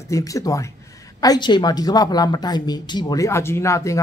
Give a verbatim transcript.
အသင်းဖြစ်သွားတယ်အဲ့ဒီချိန်မှာဒီကမ္ဘာဖလားမတိုင်မီအထိပေါ့လေအာဂျင်တီးနားအသင်းက